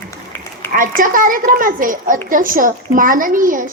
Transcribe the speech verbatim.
आजच्या कार्यक्रमाचे अध्यक्ष माननीय